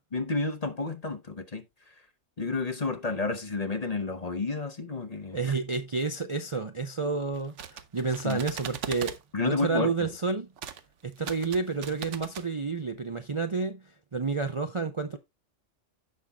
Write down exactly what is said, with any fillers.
veinte minutos tampoco es tanto, ¿cachai? Yo creo que es soportable. Ahora si se te meten en los oídos, así como que... Es, es que eso, eso, eso... Yo pensaba en eso, porque no mucho la luz del sol es terrible, pero creo que es más sobrevivible. Pero imagínate, las hormigas rojas encuentran